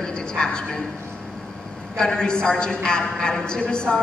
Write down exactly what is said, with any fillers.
Detachment. Gunnery Sergeant Adam Tibisar.